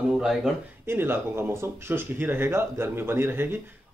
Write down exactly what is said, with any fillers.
रायगढ़ इन इलाकों का मौसम शुष्क ही रहेगा, गर्मी बनी रहेगी